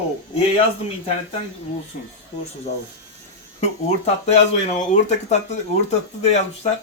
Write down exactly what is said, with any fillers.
diye yazdım internetten bulursunuz. Bulursunuz abi. Uğur Tatlı yazmayın ama Uğur Takı Tatlı, Uğur Tatlı diye yazmışlar.